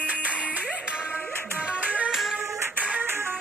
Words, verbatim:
(no speech)